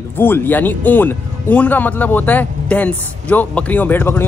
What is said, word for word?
वूल यानी ऊन। ऊन का मतलब होता है डेंस, जो बकरियों भेड़ बकरियों